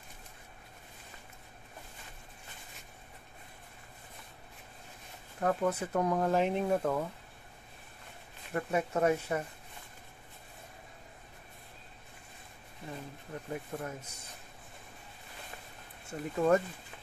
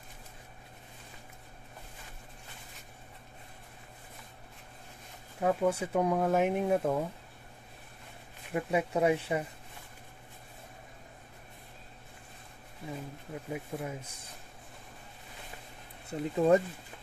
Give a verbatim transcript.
Tapos itong mga lining na to, reflectorize siya. Yan, reflectorize. Sa likod,